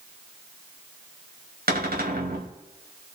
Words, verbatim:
(no speech)